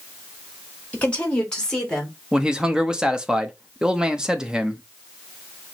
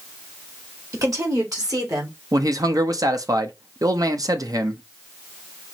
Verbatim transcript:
He continued to see them. When his hunger was satisfied, the old man said to him,